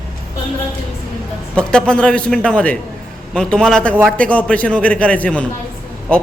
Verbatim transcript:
पंधरा ते वीस मिनिटात. फक्त पंधरा वीस मिनिटामध्ये? मग तुम्हाला आता वाटते का ऑपरेशन वगैरे करायचे म्हणून?